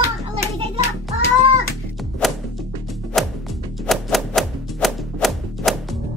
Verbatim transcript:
Allah bisa itu. Oh.